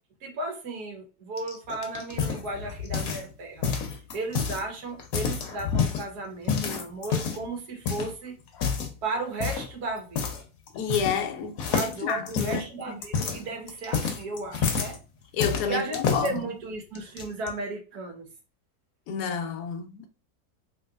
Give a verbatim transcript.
Tipo assim, vou falar na minha linguagem aqui da minha terra. Eles acham, eles tratam o casamento e o namoro como se fosse para o resto da vida. E é... Para o resto da vida, e deve ser assim, eu acho, né? Eu também concordo. A gente vê muito isso nos filmes americanos. Não.